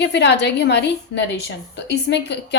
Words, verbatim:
फिर आ जाएगी हमारी नरेशन। तो इसमें क्या